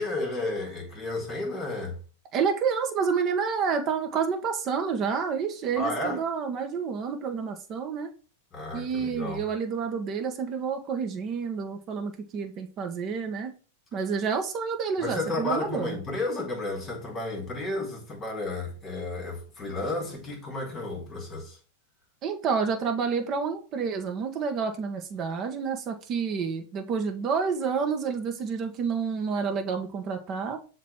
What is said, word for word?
Ele é criança ainda? É? Ele é criança, mas o menino é, tá quase me passando já. Ixi, ele Ah, estuda é? há mais de um ano programação, né? Ah, que E eu legal. ali do lado dele, eu sempre vou corrigindo, falando o que, que ele tem que fazer, né? Mas já é o sonho dele Mas já, você ser trabalha para uma programador. empresa, Gabriel? Você trabalha em empresa? Você trabalha é, é freelance? Que, como é que é o processo? Então, eu já trabalhei para uma empresa muito legal aqui na minha cidade, né? Só que depois de dois anos eles decidiram que não, não era legal me contratar.